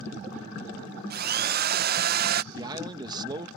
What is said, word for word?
The island is slow.